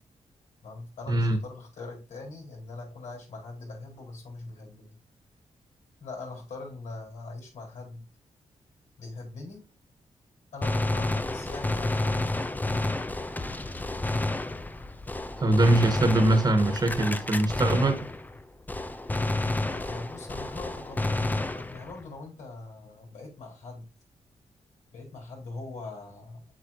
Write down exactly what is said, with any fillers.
فاهم؟ فأنا مش امم. هختار الاختيار التاني إن أنا أكون عايش مع حد بحبه بس هو مش بيحبني. لا، أنا أختار إن أعيش مع حد بيحبني، أنا بحبه بس هو مش بيحبني. طب ده مش هيسبب مثلا مشاكل في المستقبل؟ آه، بص، هي نقطة وقوة. يعني برضه لو أنت بقيت مع حد بقيت مع حد هو